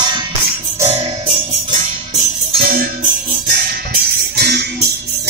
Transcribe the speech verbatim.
(no speech)